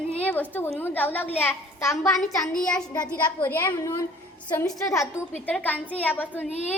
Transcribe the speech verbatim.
हे वस्तू बनवून जाऊ लागल्या. तांबा आणि चांदी या धातूला पर्याय म्हणून संमिश्र धातू पितळ कांस्य यापासून हे